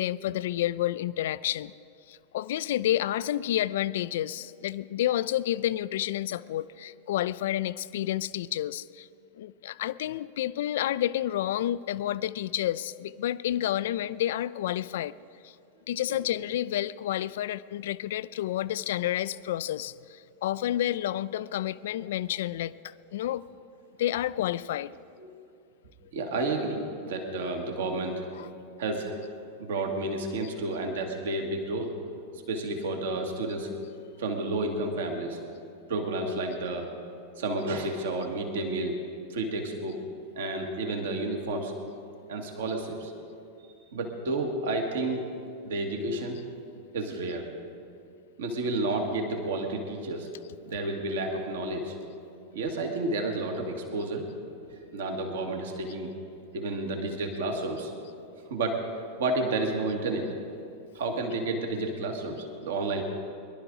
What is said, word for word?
same for the real world interaction. Obviously, there are some key advantages. Like they also give the nutrition and support, qualified and experienced teachers. I think people are getting wrong about the teachers, but in government they are qualified. Teachers are generally well qualified and recruited throughout the standardized process, often where long-term commitment mentioned, like you know, they are qualified. Yeah, I agree that uh, the government has brought many schemes too, and that's play a big role, especially for the students from the low-income families. Programs like the Samagra Shiksha or midday meal, free textbook, and even the uniforms and scholarships. But though I think the education is rare, means you will not get the quality teachers. There will be lack of knowledge. Yes, I think there is a lot of exposure. Now the government is taking even the digital classrooms. But what if there is no internet? How can they get the digital classrooms, the online?